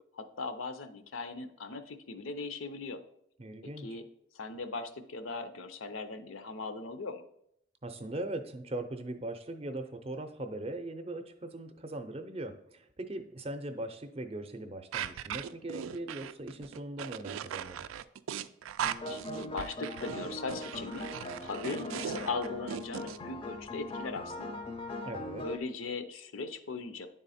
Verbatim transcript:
Hatta bazen hikayenin ana fikri bile değişebiliyor. İlginç. Peki sen de başlık ya da görsellerden ilham aldığın oluyor mu? Aslında evet, çarpıcı bir başlık ya da fotoğraf habere yeni bir açı kazan- kazandırabiliyor. Peki sence başlık ve görseli baştan düşünmek mi gerekir yoksa işin sonunda mı önem kazanmalı? Şimdi başlık ve görsel seçimi haberin nasıl algılanacağını büyük ölçüde etkiler aslında. Evet. Böylece süreç boyunca